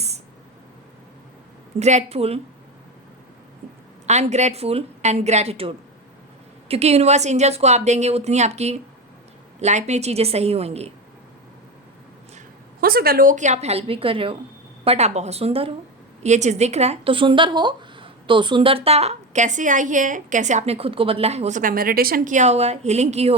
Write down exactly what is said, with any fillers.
grateful, I am grateful and gratitude, क्योंकि universe angels को आप देंगे उतनी आपकी लाइफ में चीज़ें सही होंगी। हो सकता है लोगों की आप हेल्प भी कर रहे हो, बट आप बहुत सुंदर हो, ये चीज़ दिख रहा है। तो सुंदर हो तो सुंदरता कैसे आई है, कैसे आपने खुद को बदला है, हो सकता है मेडिटेशन किया होगा, हीलिंग की हो